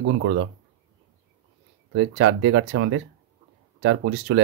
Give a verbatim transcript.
গুণ করে দাও। তাহলে চার দিয়ে কাটছে আমাদের, চার পঁচিশ চলে